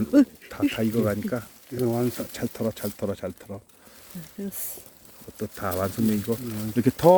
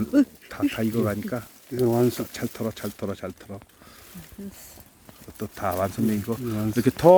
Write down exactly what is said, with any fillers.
다, 다 익어가니까 이거 완성 잘 털어 잘 털어 잘 털어. 그것도 다 완성돼 이거 이렇게 터